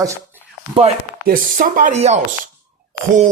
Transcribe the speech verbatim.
But there's somebody else who